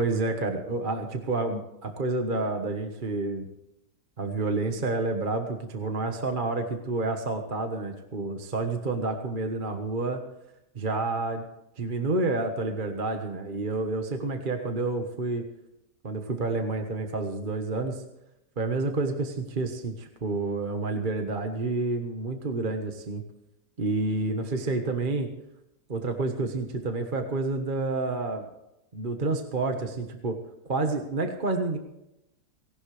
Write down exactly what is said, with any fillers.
Pois é, cara. O- a- tipo, a, a coisa da, da gente. A violência, ela é braba porque, tipo, não é só na hora que tu é assaltado, né? Tipo, só de tu andar com medo na rua já diminui a tua liberdade, né? E eu, eu sei como é que é quando eu fui, quando eu fui para Alemanha também faz uns dois anos, foi a mesma coisa que eu senti, assim, tipo, é uma liberdade muito grande, assim. E não sei se aí também, outra coisa que eu senti também foi a coisa da, do transporte, assim, tipo, quase, não é que quase ninguém.